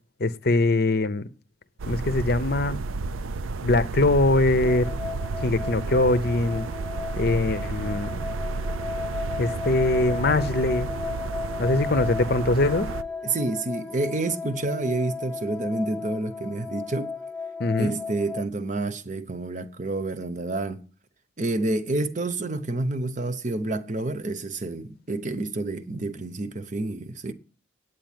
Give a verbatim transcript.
este, ¿cómo es que se llama? Black Clover, Shingeki no Kyojin, em, este Mashle, no sé si conoces de pronto esos. Sí, sí, he, he escuchado y he visto absolutamente todos los que me has dicho, Ujú. este, tanto Mashley como Black Clover, Dandadan. Eh, de estos, los que más me han gustado ha sido Black Clover, ese es el, el que he visto de, de principio a fin y sí.